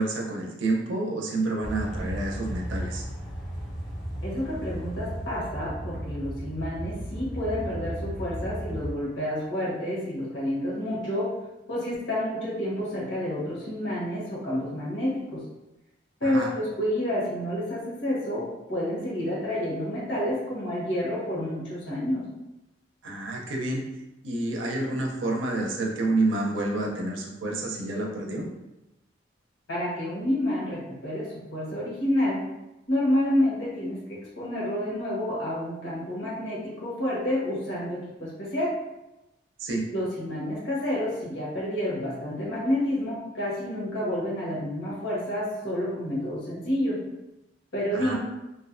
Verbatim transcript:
fuerza con el tiempo o siempre van a atraer a esos metales? Eso que preguntas pasa porque los imanes sí pueden perder su fuerza si los golpeas fuerte, si los calientas mucho o si están mucho tiempo cerca de otros imanes o campos magnéticos. Pero si Ajá, los cuidas y no les haces eso, pueden seguir atrayendo metales como el hierro por muchos años. ah, qué bien. ¿Y hay alguna forma de hacer que un imán vuelva a tener su fuerza si ya la perdió? Para que un imán recupere su fuerza original, normalmente tienes que exponerlo de nuevo a un campo magnético fuerte usando equipo especial. Sí. Los imanes caseros, si ya perdieron bastante magnetismo, casi nunca vuelven a la misma fuerza solo con métodos sencillos. Pero Ajá. dime,